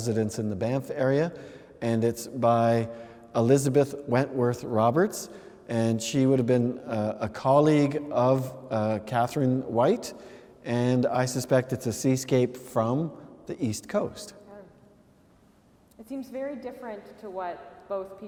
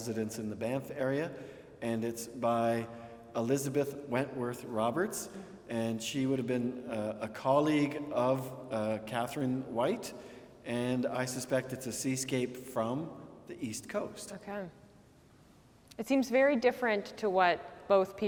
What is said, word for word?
residents in the Banff area, and it's by Elizabeth Wentworth Roberts, and she would have been uh, a colleague of uh, Catherine White, and I suspect it's a seascape from the East Coast. Okay. It seems very different to what both people